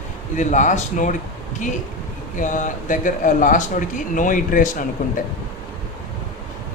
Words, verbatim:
ఇది లాస్ట్ నోడ్కి దగ్గర లాస్ట్ నోడ్కి నో ఇటరేషన్ అనుకుంటే